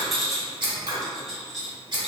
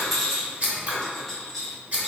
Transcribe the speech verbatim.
(no speech)